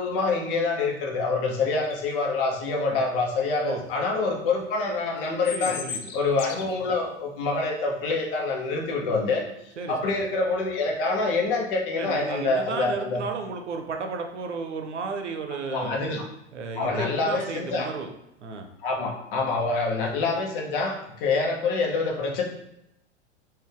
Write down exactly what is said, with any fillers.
இங்கேதான் இருக்கிறது. அவர்கள் சரியாக செய்வார்களா, செய்ய மாட்டார்களா, சரியாக. ஆனாலும் ஒரு பொறுப்பான நண்பரை தான், ஒரு அனுபவம் உள்ள மகனை பிள்ளையை தான் நான் நிறுத்தி விட்டு வந்தேன். அப்படி இருக்கிற பொழுது எனக்கு ஆனா என்ன கேட்டீங்கன்னா, உங்களுக்கு ஒரு படபடப்பு, ஒரு ஒரு மாதிரி ஒரு நல்லாவே செஞ்சான். ஆமா ஆமா, அவன் நல்லாவே செஞ்சான். ஏறக்குறைய எந்தவித பிரச்சனை